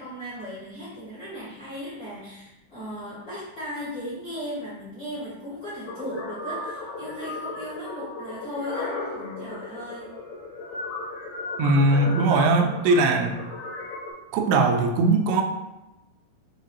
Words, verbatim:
Không ma Ngụy người hát thì nó rất là hay, rất là ờ, bắt tai, dễ nghe mà mình nghe mình cũng có thể thuộc được á. Yêu hay không yêu nó một lời thôi á. Trời ơi. Ừm, đúng rồi á, tuy là khúc đầu thì cũng có